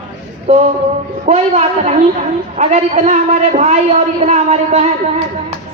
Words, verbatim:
तो कोई बात नहीं, अगर इतना हमारे भाई और इतना हमारी बहन